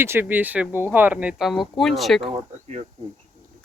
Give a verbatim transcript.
Чи більший був гарний там окунчик. Да, там отакий окунчик.